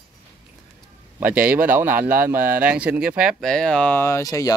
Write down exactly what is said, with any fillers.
Bà chị mới đổ nền lên mà đang xin cái phép để uh, xây dựng.